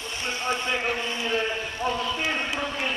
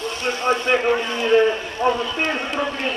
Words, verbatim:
Het uitvechten hier als een steer vertrokken is.